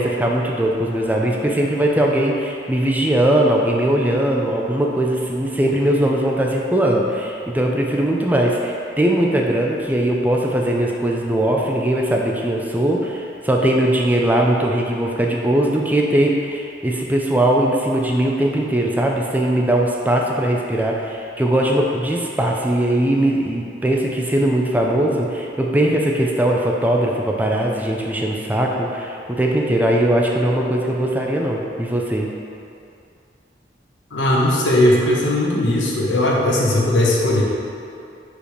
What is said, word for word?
ficar muito doido com os meus amigos, porque sempre vai ter alguém me vigiando, alguém me olhando, alguma coisa assim, sempre meus nomes vão estar circulando. Então eu prefiro muito mais ter muita grana, que aí eu possa fazer minhas coisas no off, ninguém vai saber quem eu sou, só tem meu dinheiro lá, muito rico e vou ficar de boas, do que ter esse pessoal em cima de mim o tempo inteiro, sabe? Sem me dar um espaço para respirar, que eu gosto de, uma, de espaço, e aí me, penso que sendo muito famoso, eu perco essa questão, é fotógrafo, paparazzi, gente me enchendo o saco o tempo inteiro. Aí eu acho que não é uma coisa que eu gostaria, não. E você? Ah, não sei, eu fico pensando muito nisso. Eu, assim, se eu pudesse escolher